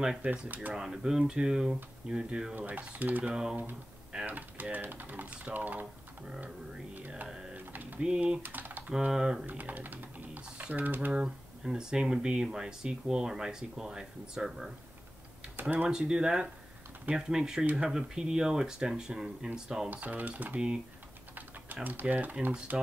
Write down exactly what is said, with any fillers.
like this. If you're on Ubuntu, you would do like sudo apt-get install MariaDB, MariaDB server, and the same would be MySQL or MySQL-server. So then once you do that, you have to make sure you have the P D O extension installed. So this would be apt-get install